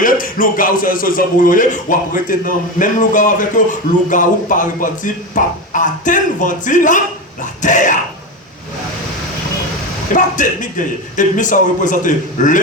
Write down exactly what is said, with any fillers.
le gars c'est ça ou après même le gars avec le gars ou pas reparti pas atteindre venti là la terre. Et pas technique et demi ça représente le